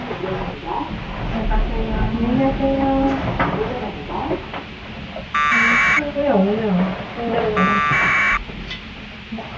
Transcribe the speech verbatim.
안녕하세요. 왜 없냐?